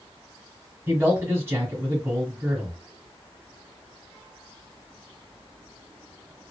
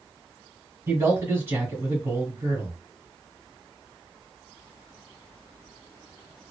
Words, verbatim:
He belted his jacket with a gold girdle.